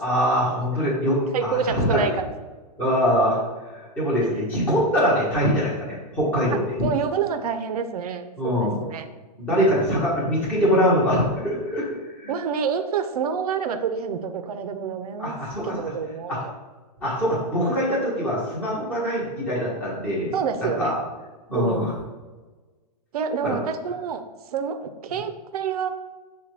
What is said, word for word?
ああ、本当で、よ、あー、外国じゃさすがに。使わないから。ああ、でもですね、事故ったらね、大変じゃないですかね、北海道あ、で。こう呼ぶのが大変ですね。そうですうん。ね。誰かに探見つけてもらうのが。まあね、今スマホがあればとりあえずどこからでも読めまあ、あ、そうか、そうすけれか。あ、ども、あ、そうか。僕がいた時はスマホがない時代だったんで、そうですよね。なんか、うん。うん。いや、でもだから、私もスマ、携帯は